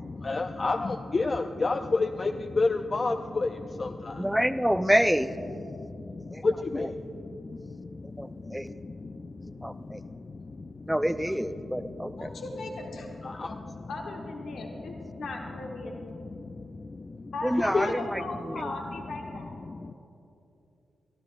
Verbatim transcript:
Uh, I don't, yeah, God's way may be better than Bob's way sometimes. No, ain't no May. What do you mean? Ain't no May. It's called May. No, it is, but okay. Don't you make a time? Uh-huh. Other than this, this is not really a... Well, no, I didn't like to. I'll be right back.